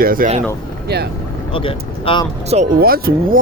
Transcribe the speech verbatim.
Yes, yeah, I know. Yeah. Okay. Um. So what's one